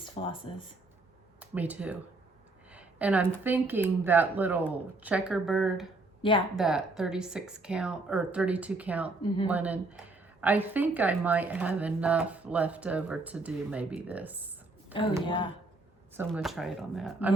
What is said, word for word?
flosses. Me too. And I'm thinking that little checkerbird, yeah, that thirty-six count or thirty-two count mm-hmm. linen, I think I might have enough left over to do maybe this. Oh yeah. So I'm going to try it on that. Yeah. I'm